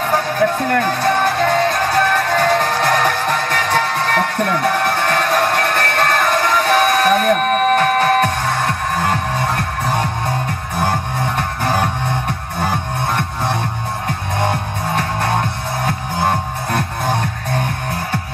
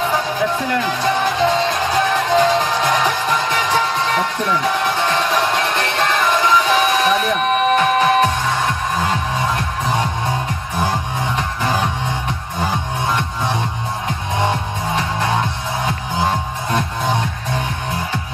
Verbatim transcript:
Excellent. Excellent. Talia.